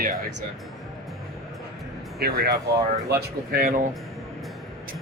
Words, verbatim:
Yeah, exactly. Here we have our electrical panel.